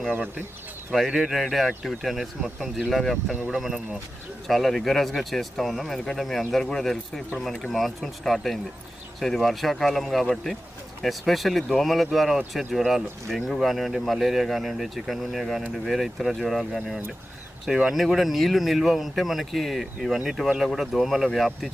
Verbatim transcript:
కాబట్టి Friday dry day activity అనేసి మొత్తం జిల్లా వ్యాప్తంగా కూడా మనం చాలా రిగరస్గా చేస్తూ ఉన్నాం. ఎందుకంటే మీ అందరు కూడా తెలుసు ఇప్పుడు మనకి మాన్సూన్ స్టార్ట్ అయింది. సో ఇది వర్షాకాలం కాబట్టి ఎస్పెషల్లీ దోమల ద్వారా వచ్చే జ్వరాలు, డెంగ్యూ కానివ్వండి, మలేరియా కానివ్వండి, చికెన్గున్యా కానివ్వండి, వేరే ఇతర జ్వరాలు కానివ్వండి, సో ఇవన్నీ కూడా నీళ్లు నిల్వ ఉంటే మనకి ఇవన్నిటి వల్ల కూడా దోమల వ్యాప్తి